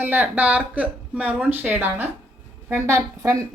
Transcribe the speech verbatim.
നല്ല dark maroon ഷെയ്ഡാണ്. Front front